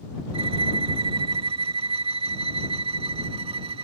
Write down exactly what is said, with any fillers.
(no speech)